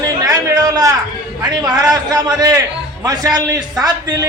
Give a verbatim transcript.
न्याय मिळवला आणि महाराष्ट्रामध्ये मशालनी साथ दिली।